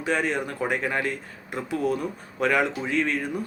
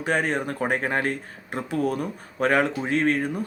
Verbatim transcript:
കൂട്ടുകാരി ചേർന്ന് കൊടൈക്കനാലിൽ ട്രിപ്പ് പോകുന്നു, ഒരാൾ കുഴി വീഴുന്നു,